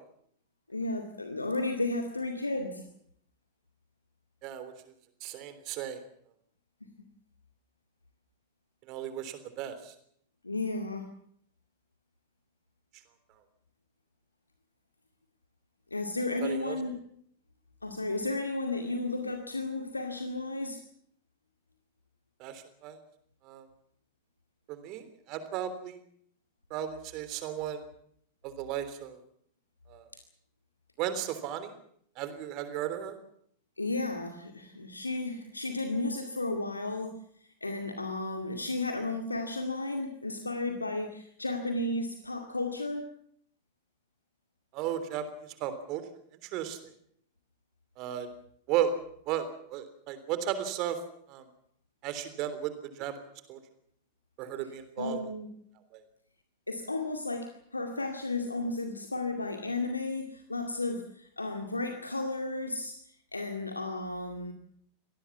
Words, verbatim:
Yeah, already they have three kids. Yeah, which is insane to say. You can only wish them the best. Yeah. Strong power. Is there Anybody else? anyone? Oh, sorry. Is there anyone that you look up to fashion wise? Fashion wise? Um, for me, I'd probably probably say someone of the likes of uh, Gwen Stefani. Have you have you heard of her? Yeah, she she did music for a while, and um, she had her own fashion line inspired by Japanese pop culture. Oh, Japanese pop culture. Interesting. Uh, what what what like what type of stuff um has she done with the Japanese culture for her to be involved in Um, that way? it's almost like her fashion is almost inspired by anime. Lots of um, bright colors and um,